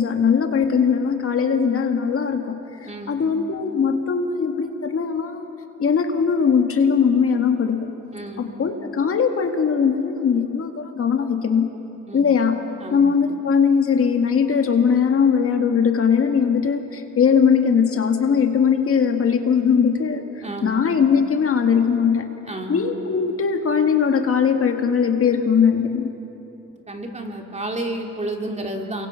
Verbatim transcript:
நல்ல பழக்கங்கள் எல்லாம் காலையில செஞ்சா அது நல்லாருக்கும். ம். அது வந்து மத்தவங்க எப்படின்னு தெரியல. ஆனா, எனக்கு வந்து அது முற்றிலும் உண்மையா தான் படுது. ம். அப்போ இந்த காலை பழக்கங்கள் மேல நம்ம எவ்வளோ தூரம் கவனம் வைக்கணும்? ம். இல்லையா? நம்ம ஆமா. வந்துட்டு குழந்தைங்க சரி நைட்டு ரொம்ப நேரம் விளையாட விட்டுட்டு காலையில நீ வந்துட்டு ஏழு மணிக்கு எந்திரிச்சு அவசரமா எட்டு மணிக்கு பள்ளிக்கூடம் வந்துட்டு ஆ. நான் என்னைக்குமே ஆதரிக்க மாட்டேன். ஆ. நீங்க வந்துட்டு குழந்தைங்களோட காலை பழக்கங்கள் எப்படி இருக்கணும்னு நினைக்கிறீங்க? கண்டிப்பாங்க. காலை பொழுதுங்கிறது தான்